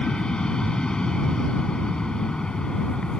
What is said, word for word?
(no speech)